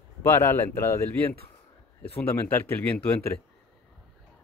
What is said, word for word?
para la entrada del viento. Es fundamental que el viento entre